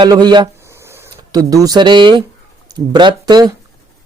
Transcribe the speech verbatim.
लो भैया। तो दूसरे व्रत